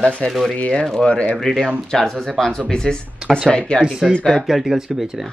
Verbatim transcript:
Cell हो रही है और एवरीडे हम चार सौ से पाँच सौ पीसेस अच्छा टाइप के आर्टिकल्स का टाइप के आर्टिकल्स के बेच रहे हैं।